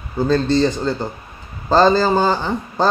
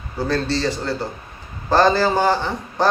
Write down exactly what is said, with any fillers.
Romel Diaz ulit, oh. Paano yung mga, ah?